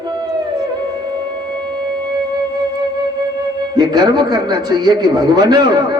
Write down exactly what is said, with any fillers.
ये गर्व करना चाहिए कि भगवान